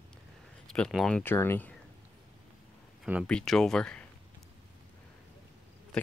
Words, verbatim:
It's been a long journey from the beach over.